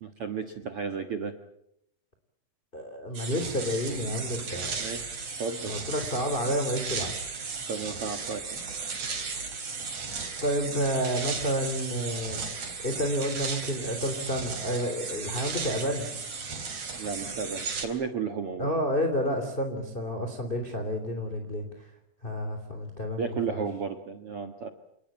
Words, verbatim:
ما اهتمتش انت بحاجة زي كده؟ ما لسه جايين يا عم لسه. ماشي اتفضل. قلت لك صعب عليا ما لسه بعد. طب ما صعبتش. طيب مثلا ايه تاني قلنا ممكن طب استنى الحيوانات بتعبان؟ لا مش تعبان، الكلام بياكل لحوم عموما. اه ايه ده، لا استنى استنى هو اصلا بيمشي على ايدين ورجلين. اه فمن تمام بياكل ممكن. لحوم برضه يعني اه انت